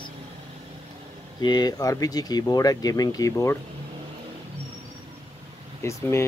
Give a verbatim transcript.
ये R B जी keyboard है, gaming keyboard. इसमें